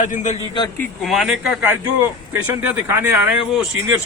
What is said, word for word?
जिंदल जी का कि घुमाने का कार्य जो पेशेंट यहाँ दिखाने आ रहे हैं वो सीनियर